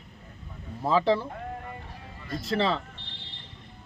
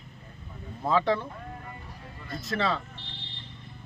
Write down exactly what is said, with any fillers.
మాటను ఇచ్చిన